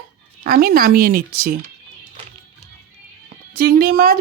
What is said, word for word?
আমি নামিয়ে নিচ্ছি। চিংড়ি মাছ